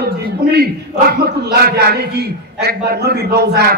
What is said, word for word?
जी उम्मी रहमतुल्लाह अलैहि की एक बार नबी रौजा